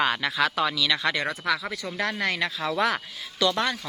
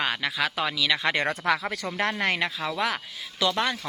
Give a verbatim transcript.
นะคะตอนนี้นะคะเดี๋ยวเราจะพาเข้าไปชมด้านในนะคะว่าตัวบ้านของ